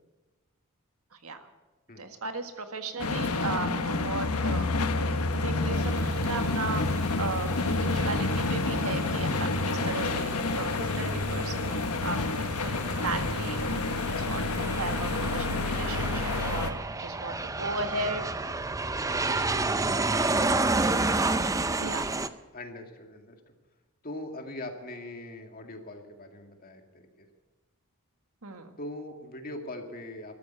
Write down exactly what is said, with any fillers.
Yeah. Hmm. As far as professionally, uh, what uh, एक lesson मैं अपना personality पे भी है कि है ना किस तरह से uh, किस तरह के ग्रुप से तुम मैनली रिस्पॉन्ड करता है और प्रोफेशनल रिलेशनशिप और just want to go ahead. Yeah. Understood understood. तो अभी आपने ऑडियो कॉल के बारे में बताया एक तरीके से, Hmm. तो वीडियो कॉल पे आप